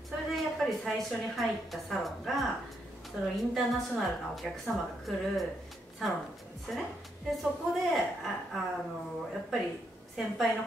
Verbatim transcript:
それでやっぱり最初に入ったサロンがそのインターナショナルなお客様が来るサロンだったんですよね。でそこでああのやっぱり先輩の